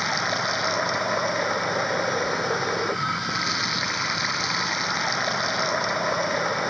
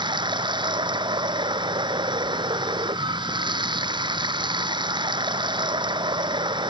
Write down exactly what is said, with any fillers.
(no speech)